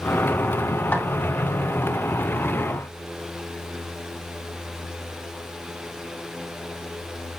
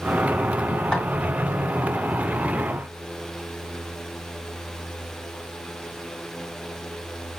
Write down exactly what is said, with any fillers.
(no speech)